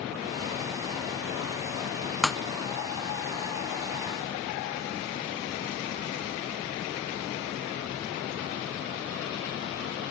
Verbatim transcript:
(no speech)